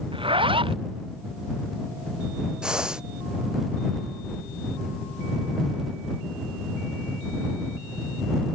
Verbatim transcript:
(no speech)